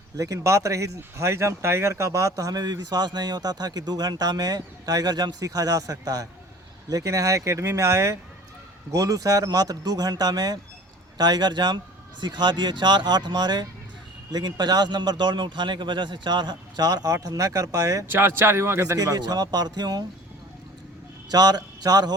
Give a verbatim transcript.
लेकिन बात रही हाई जंप टाइगर का बात, तो हमें भी विश्वास नहीं होता था कि दो घंटा में टाइगर जंप सीखा जा सकता है। लेकिन यहाँ एकेडमी में आए गोलू सर, मात्र दो घंटा में टाइगर जंप सिखा दिए। चार आठ मारे, लेकिन पचास नंबर दौड़ में उठाने की वजह से चार चार आठ न कर पाए। चार चार इसके लिए क्षमा प्रार्थी हूँ। चार चार हो